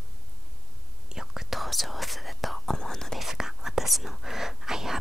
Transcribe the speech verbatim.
よく登場すると思うのですが、私の I have